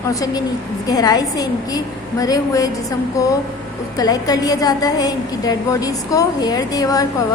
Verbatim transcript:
ocean की गहराई से इनकी मरे हुए जिस्म को कलेक्ट कर लिया जाता है, इनकी डेड बॉडीज को हेयर देवर